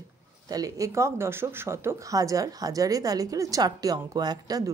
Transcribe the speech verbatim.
তাহলে একক, দশক, শতক, হাজার, হাজারে তাহলে কি হলো চারটে অঙ্ক, একটা